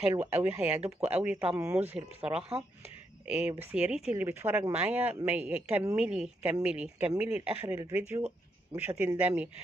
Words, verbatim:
حلو قوي، هيعجبكم قوي، طعم مذهل بصراحه. إيه بس يا ريت اللي بيتفرج معايا ما يكملي كملي كملي لاخر الفيديو، مش هتندمي.